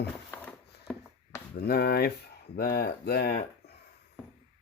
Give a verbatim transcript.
the knife, that, that.